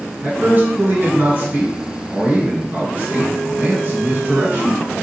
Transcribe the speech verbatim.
At first, the lead is not speed, or even about the speed. It's misdirection.